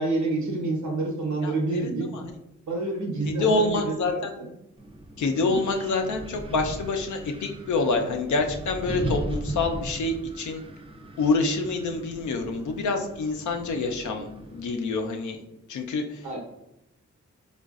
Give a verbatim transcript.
ele geçirip insanları Ya evet sonlandırabilirdik. ama hani Bana öyle bir kedi gizlemeden olmak zaten görebilirlerdi. kedi olmak zaten çok başlı başına epik bir olay. Hani gerçekten böyle toplumsal bir şey için uğraşır mıydım bilmiyorum. Bu biraz insanca yaşam geliyor hani. Çünkü Ha,